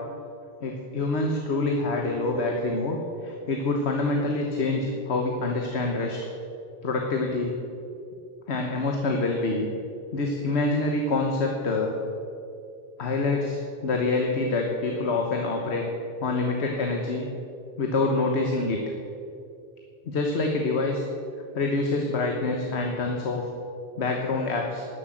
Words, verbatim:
If humans truly had a low battery mode, it would fundamentally change how we understand rest, productivity, and emotional well being. This imaginary concept uh, highlights the reality that people often operate on limited energy without noticing it. Just like a device reduces brightness and turns off background apps,